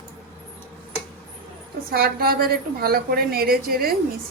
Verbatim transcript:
তো শাকটা এবার একটু ভালো করে নেড়ে চেড়ে মিশিয়ে